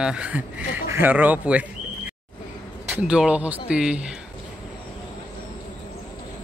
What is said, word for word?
ropeway जलहस्ती